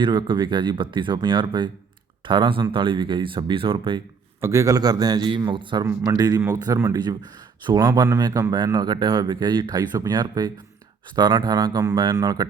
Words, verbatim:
Hero एक विकिया जी बत्ती सौ पचास रुपए, अठारह संताली विकिया जी छब्बी सौ रुपए। अगे गल करते हैं जी मुक्तसर मंडी की। मुक्तसर मंडी च सोलह बानवे कंबाइन नाल कट्टिया हुआ विकिया जी अठाई सौ पचास रुपए, सतारह अठारह कंबाइन नाल